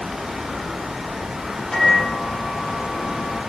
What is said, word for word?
(no speech)